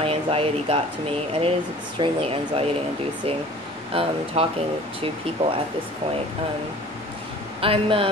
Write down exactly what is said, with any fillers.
My anxiety got to me, and it is extremely anxiety-inducing um, talking to people at this point. Um, I'm... Uh,